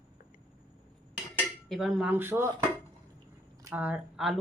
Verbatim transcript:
এবার মাংস আর আলু